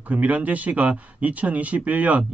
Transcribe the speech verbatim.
금일현재 시각 이천이십일 년